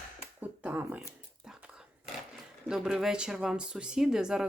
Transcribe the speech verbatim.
кутами. Так. Добрий вечір вам, сусіди. Зараз